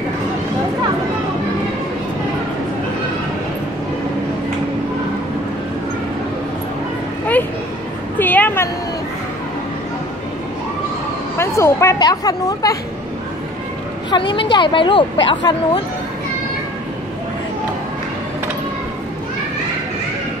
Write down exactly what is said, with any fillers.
เฮ้ยทีอ่ะมันมันสูงไปไปเอาคันนู้นไปคันนี้มันใหญ่ไปลูกไปเอาคันนู้น